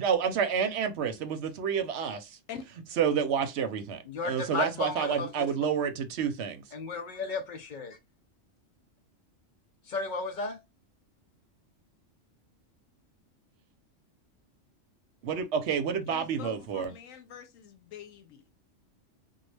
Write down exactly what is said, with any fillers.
Oh, I'm sorry, and Empress. It was the three of us, and so that watched everything. Uh, so that's why I thought I'd, I would lower it to two things. And we really appreciate it. Sorry, what was that? What did, okay, what did Bobby vote, vote for? for Man versus Baby.